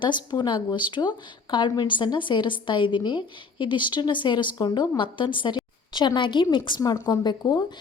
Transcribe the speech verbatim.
Spoon ಆಗುವಷ್ಟು ಕಾಳು ಮೆಣಸನ್ನು ಸೇರಿಸ್ತಾ ಇದ್ದೀನಿ. ಇದಿಷ್ಟನ್ನು ಸೇರಿಸ್ಕೊಂಡು ಮತ್ತೊಂದು ಸರಿ ಚೆನ್ನಾಗಿ ಮಿಕ್ಸ್ ಮಾಡ್ಕೊಬೇಕು.